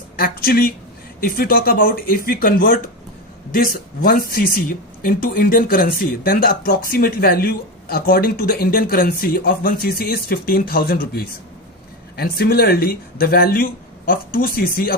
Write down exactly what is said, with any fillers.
Actually, if we talk about, if we convert this one C C into Indian currency, then the approximate value according to the Indian currency of one C C is fifteen thousand rupees. And similarly, the value of two C C